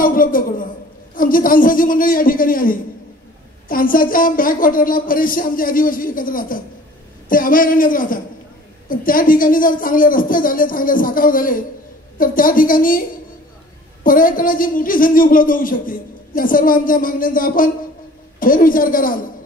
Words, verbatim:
उपलब्ध करून आमची तानसाची मंडळी या ठिकाणी आली. तानसाच्या बॅकवॉटरला बरेचसे आमचे आदिवासी एकत्र राहतात, ते अभयारण्यात राहतात. पण त्या ठिकाणी जर चांगले रस्ते झाले, चांगले साकार झाले तर त्या ठिकाणी पर्यटनाची मोठी संधी उपलब्ध होऊ शकते. या सर्व आमच्या मागण्यांचा आपण फेरविचार कराल.